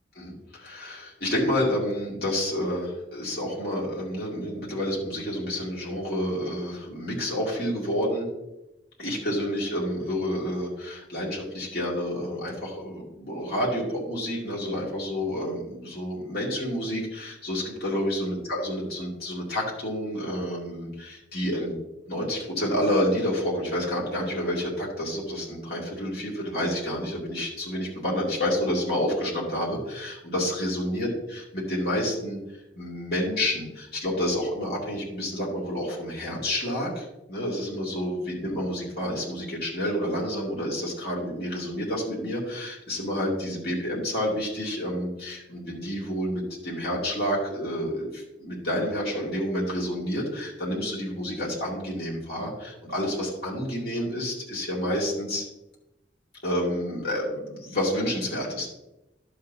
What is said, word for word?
Mhm. Ich denke mal, ähm, das, äh, ist auch immer, ähm, ne, mittlerweile ist Musik ja so 'n bisschen Genre äh, Mix auch viel geworden. Ich persönlich, ähm, höre, äh, leidenschaftlich gerne, äh, einfach, äh, Radio, Popmusik, ne, also einfach so, ähm so Mainstream-Musik. So, es gibt da, glaube ich, so 'ne Ta so 'ne so 'n so 'ne Taktung, ähm, die in neunzig Prozent aller Lieder vorkommt. Ich weiß gar gar nicht mehr, welcher Takt das ist, ob das 'n Dreiviertel, Vierviertel, weiß ich gar nicht, da bin ich zu wenig bewandert. Ich weiß nur, dass ich's mal aufgeschnappt habe und das resoniert mit den meisten Menschen. Ich glaube, das ist auch immer abhängig 'n bisschen, sagt man wohl auch vom Herzschlag, ne? Das ist immer so, wie nimmt man Musik wahr? Ist Musik jetzt schnell oder langsam oder ist das grade mit mir resoniert das mit mir? Ist immer halt diese BPM-Zahl wichtig, ähm, und wenn die wohl mit dem Herzschlag, äh, f mit deinem Herzschlag in dem Moment resoniert, dann nimmst du die Musik als angenehm wahr. Und alles, was angenehm ist, ist ja meistens, ähm, äh, was Wünschenswertes.